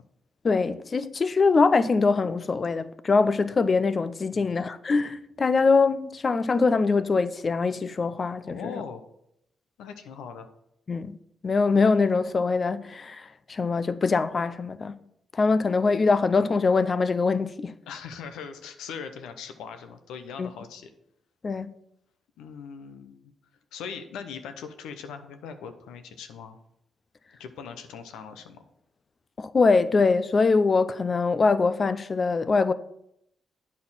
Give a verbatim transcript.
对，其实其实老百姓都很无所谓的，主要不是特别那种激进的，大家都上上课，他们就会坐一起，然后一起说话，就这种。哦，那还挺好的。嗯，没有没有那种所谓的什么就不讲话什么的，他们可能会遇到很多同学问他们这个问题。所有人都想吃瓜是吧？都一样的好嗯，奇。对，嗯，所以那你一般出出去吃饭会跟外国的朋友一起吃吗？就不能吃中餐了是吗？会，对，所以我可能外国饭吃的外国。